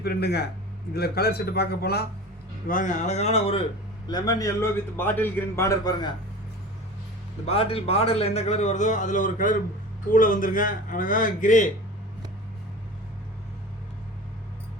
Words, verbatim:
பிரிண்டுங்க. இதில் colour set பார்க்க போகலாம் வாங்க. அழகான ஒரு lemon yellow with bottle green border பாருங்கள். இந்த பாட்டில் பார்டரில் எந்த கலர் வருதோ அதில் ஒரு கலர் பூவில் வந்துருங்க. அழகாக கிரே